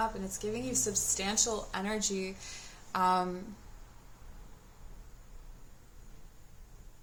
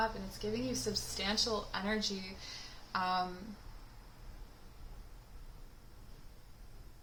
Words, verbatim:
and it's giving you substantial energy. Um,